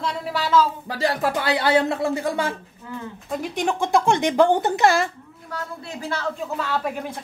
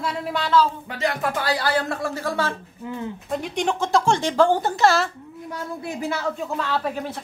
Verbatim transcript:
Ano ni Manong? Madi ang papaay-ayam nak lang di kalman. Hmm. Kanyo tinukot-tukol, di ba? Utang ka. Ni Manong di, binaot yung kumaapay kami sa